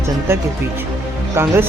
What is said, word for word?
जनता के बीच कांग्रेस